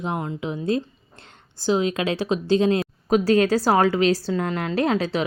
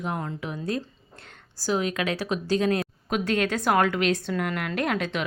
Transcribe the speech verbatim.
గా ఉంటుంది. సో ఇక్కడైతే కొద్దిగా కొద్దిగా అయితే సాల్ట్ వేస్తున్నానండి, అంటే త్వర